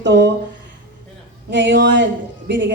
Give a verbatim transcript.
Ito, ngayon, binigay